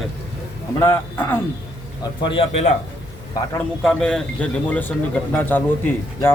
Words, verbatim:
હમણાં અઠવાડિયા પહેલાં પાટણ મુકામે જે ડેમોલેશનની ઘટના ચાલુ હતી, જ્યાં